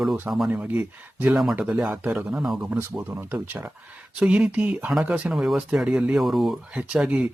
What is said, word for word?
ಗಳು ಸಾಮಾನ್ಯವಾಗಿ ಜಿಲ್ಲಾ ಮಟ್ಟದಲ್ಲಿ ಆಗ್ತಾ ಇರೋದನ್ನ ನಾವು ಗಮನಿಸಬಹುದು ಅನ್ನುವಂಥ ವಿಚಾರ. ಸೊ ಈ ರೀತಿ ಹಣಕಾಸಿನ ವ್ಯವಸ್ಥೆ ಅಡಿಯಲ್ಲಿ ಅವರು ಹೆಚ್ಚಾಗಿ